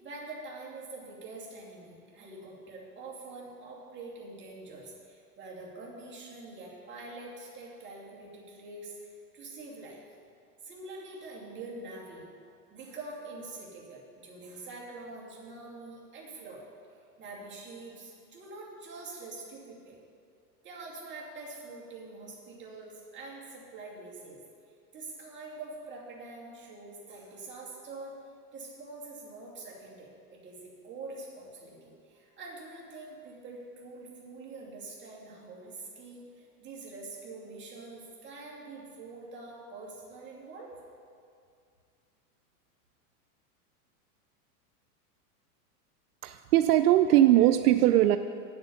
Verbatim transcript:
When the time is the biggest enemy, helicopters often operate in dangers, weather conditions, yet pilots take calculated risks to save lives. Similarly, the Indian Navy become insatiable during cyclone, tsunami, and flood. Navy ships do not just rescue people; they also act as floating hospitals and supply bases. This kind of preparedness shows that disaster response is not secondary, it is a core responsibility. And do you think people truly fully understand how risky these rescue missions can be for the personnel involved? Yes, I don't think most people realize